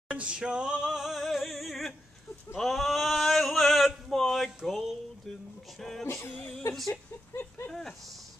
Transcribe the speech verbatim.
Shy, I let my golden chances pass